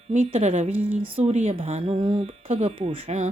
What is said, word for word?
मित्र रवी, सूर्य भानु, खगभूषण